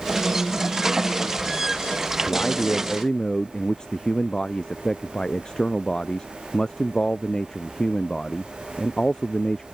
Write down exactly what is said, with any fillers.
The idea of every mode in which the human body is affected by external bodies must involve the nature of the human body and also the nature